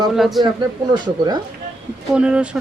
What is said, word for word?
আপনার পনেরোশো করে পনেরোশো